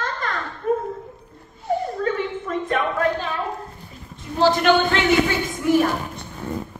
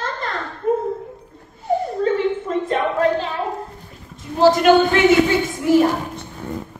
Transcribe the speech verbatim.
Oh, I'm really freaked out right now. You want to know what really freaks me out?